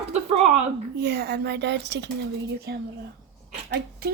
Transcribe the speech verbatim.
the frog. Yeah, and my dad's taking a video camera. I think